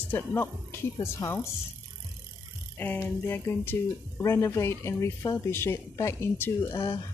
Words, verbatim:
Lock Keeper's house, and they're going to renovate and refurbish it back into a